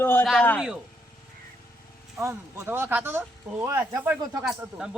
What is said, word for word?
દારૂડિયો આમ ગોથો ખાતો તો ઓય જબર ગોથો ખાતો તો